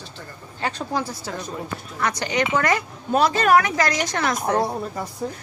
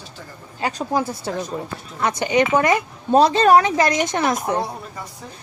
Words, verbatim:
একশো পঞ্চাশ টাকা করে। আচ্ছা, এরপরে মগের অনেক ভ্যারিয়েশন আছে।